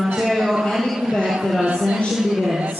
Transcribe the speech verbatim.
Ontario and in fact there are sanctioned events